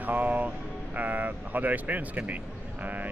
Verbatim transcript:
how uh, how their experience can be. Uh,